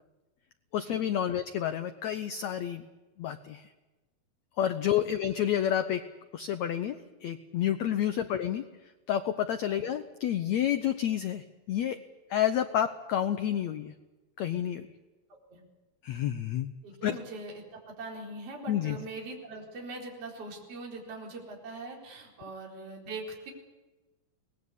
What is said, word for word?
उसमें भी नॉन-वेज के बारे में कई सारी बातें हैं और जो इवेंचुअली अगर आप एक उससे पढ़ेंगे, एक न्यूट्रल व्यू से पढ़ेंगे, तो आपको पता चलेगा कि ये जो चीज़ है, ये ऐज़ अ पाप काउंट ही नहीं हुई है, कहीं नहीं हुई। ओके। ठीक है, पर मुझे इतना पता नहीं है बट जी, जी। मेरी तरफ से मैं जितना सोचती हूँ, जितना मुझे पता है और देखती